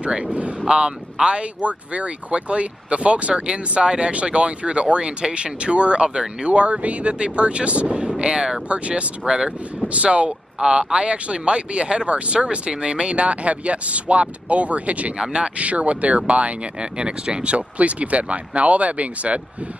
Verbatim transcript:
Dre. Um, I worked very quickly. The folks are inside actually going through the orientation tour of their new R V that they purchased, or purchased rather. So uh, I actually might be ahead of our service team. They may not have yet swapped over hitching. I'm not sure what they're buying in, in exchange, so please keep that in mind. Now, all that being said,